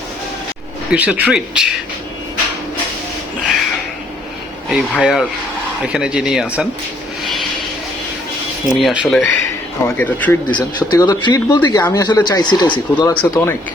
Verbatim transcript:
It's a treat. এই ভাইয়ার এখানে যিনি আছেন উনি আসলে আমাকে এটা ট্রিট দিয়েছেন। সত্যি কথা ট্রিট বলতে কি আমি আসলে চাইছি টাইছি ক্ষুধা লাগছে তো অনেক।